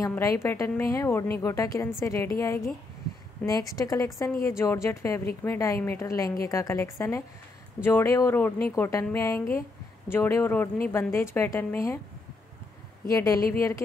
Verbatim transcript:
हमराई pattern में है, ओढ़नी गोटा किरण से रेडी आएगी। नेक्स्ट कलेक्शन ये जॉर्जेट फैब्रिक में ढाई मीटर लहंगे का कलेक्शन है। जोड़े और ओढ़नी कॉटन में आएंगे, जोड़े और ओढ़नी बंदेज पैटर्न में है। ये डेली वियर के